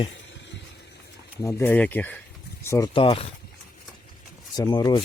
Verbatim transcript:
На деяких сортах це мороз